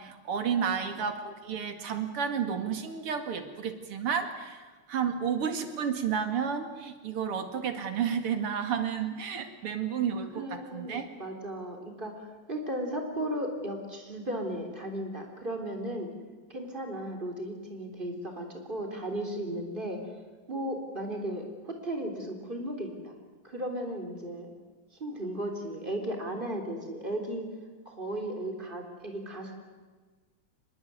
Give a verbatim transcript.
어린아이가 보기에 잠깐은 너무 신기하고 예쁘겠지만 한 오 분, 십 분 지나면 이걸 어떻게 다녀야 되나 하는 멘붕이 올 것 같은데? 맞아. 그러니까 일단 삿포로역 주변에 다닌다. 그러면은 괜찮아. 로드 히팅이 돼 있어가지고 다닐 수 있는데 뭐 만약에 호텔이 무슨 골목에 있다. 그러면은 이제 힘든 거지. 애기 안아야 되지. 애기 거의 애기 가 애기 가슴